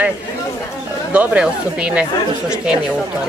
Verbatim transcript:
Dobre osobine u suštini u tom.